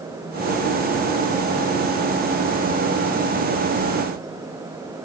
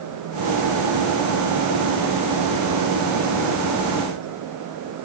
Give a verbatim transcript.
(no speech)